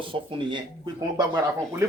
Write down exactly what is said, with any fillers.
sọ fún nìyẹn pé kí wọ́n gbàgbára fún ọ kò lè